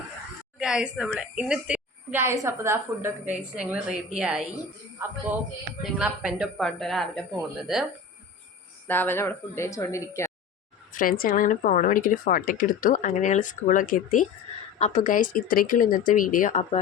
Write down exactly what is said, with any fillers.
Guys നമ്മളെ ഇന്നത്തെ guys അപ്പോൾ ആ ഫുഡൊക്കെ കഴിച്ച് ഞങ്ങൾ റെഡിയായി. അപ്പോൾ ഞങ്ങൾ അപ്പൻ്റെ ഒപ്പാട്ടോ രാവിലെ പോകുന്നത്. അവൻ അവിടെ ഫുഡ് കഴിച്ചുകൊണ്ടിരിക്കുക. ഫ്രണ്ട്സ് ഞങ്ങളങ്ങനെ പോണ വഴിക്കൊരു ഫോട്ടോയൊക്കെ എടുത്തു. അങ്ങനെ ഞങ്ങൾ സ്കൂളൊക്കെ എത്തി. അപ്പോൾ ഗൈസ് ഇത്രയ്ക്കുള്ള ഇന്നത്തെ വീഡിയോ. അപ്പോൾ